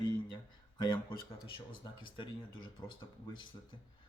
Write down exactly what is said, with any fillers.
старіння. Хаям хоче сказати, що ознаки старіння дуже просто вичислити.